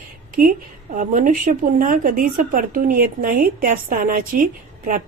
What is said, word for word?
की मनुष्य पुन्हा कधीच परतून येत नाही त्या स्थानाची प्राप्ती